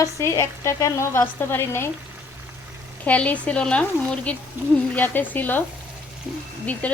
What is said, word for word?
করছি একটা কেন বাঁচতে পারি নাই, খেয়ালই ছিল না, মুরগির ইয়াতে ছিল ভিতরে।